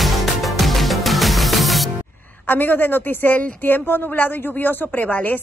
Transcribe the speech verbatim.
Amigos de Noticel, tiempo nublado y lluvioso prevalece